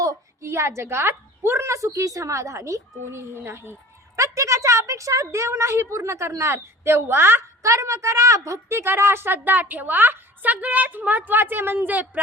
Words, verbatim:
की या जगात पूर्ण सुखी समाधानी कोणीही नाही. प्रत्येकाच्या अपेक्षा देव नाही पूर्ण करणार. तेव्हा कर्म करा, भक्ती करा, श्रद्धा ठेवा. सगळ्यात महत्त्वाचे म्हणजे